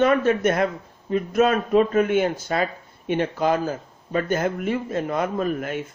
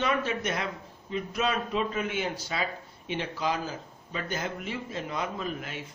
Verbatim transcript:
not that they have withdrawn totally and sat in a corner, but they have lived a normal life